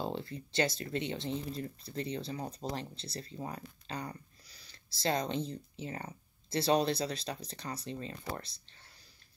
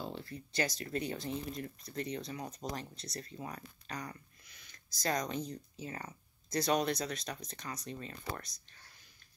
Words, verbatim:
if you just do the videos, and you can do the videos in multiple languages if you want. Um, so, and you, you know, this, all this other stuff is to constantly reinforce.